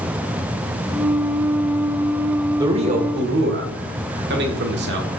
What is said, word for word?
The Rio Urua, coming from the south,